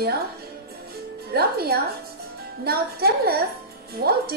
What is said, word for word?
Ramya, now tell us what